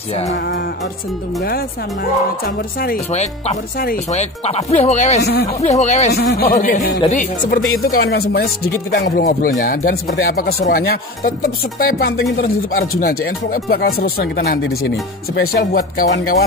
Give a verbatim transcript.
Ya. Sama orsen tunggal sama campur sari. Campur sari. Kabeh pokoke wis. Kabeh pokoke wis. Oke. Jadi seperti itu kawan-kawan semuanya, sedikit kita ngobrol-ngobrolnya dan seperti apa keseruannya. Tetap stay pantengin terus YouTube Arjuna C N. Pokoknya bakal seru-seruan kita nanti di sini. Spesial buat kawan-kawan